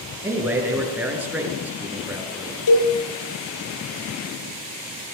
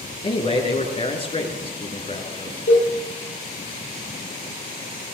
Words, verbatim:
Anyway, they were fair and straight, these people.